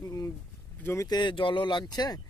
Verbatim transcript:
জমিতে জলও লাগছে।